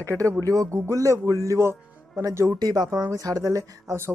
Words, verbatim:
market रे बुलिबो Google रे बुलिबो माने जोटी बापा मां को छाड़ देले आ